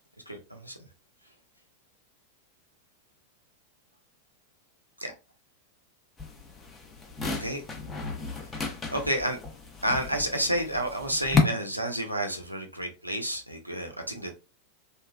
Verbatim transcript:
It's great. Now listen. Yeah. Okay. Okay, and and I, I say I, I was saying uh, Zanzibar is a very great place. I, uh, I think that